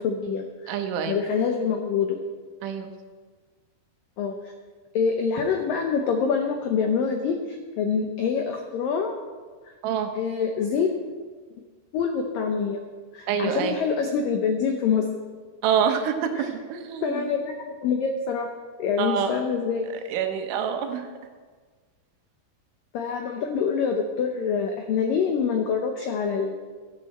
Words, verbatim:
طبية، أيوه، ما أيوه. دخلهاش بمجهوده. أيوه. آه، آآ الهدف بقى من التجربة اللي هُم كانوا بيعملوها دي، كان هي اختراع آه. آآ زيت الفول والطعمية، أيوه، عشان أيوه. يحلّوا أزمة البنزين في مصر. آه. فأنا بصراحة، يعني مش آه، فاهمة إزاي. يعني آه. فمامتهم بيقولوا له: "يا دكتور إحنا ليه ما نجرّبش على ال"